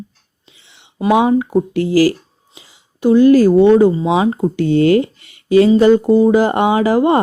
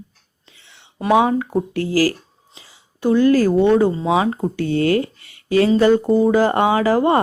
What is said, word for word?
மான் குட்டியே, துள்ளி ஓடும் மான் குட்டியே, எங்கள் கூட ஆடவா?